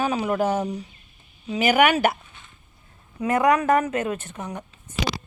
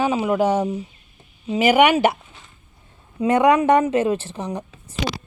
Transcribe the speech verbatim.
நம்மளோட மிராண்டா மிராண்டான்னு பேர் வச்சுருக்காங்க. சூப்பர்.